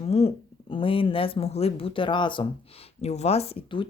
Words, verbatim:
Чому ми не змогли бути разом? І у вас ідуть